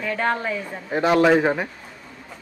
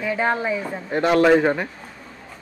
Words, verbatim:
এটা আল্লাহই জানে এটা আল্লাহই জানে